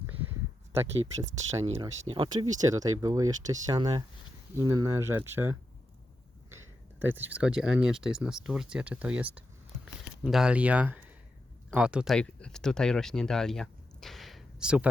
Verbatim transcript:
w takiej przestrzeni rośnie. Oczywiście tutaj były jeszcze siane inne rzeczy. Tutaj coś wschodzi, ale nie wiem, czy to jest nasturcja, czy to jest dalia. O, tutaj, tutaj rośnie dalia. Super.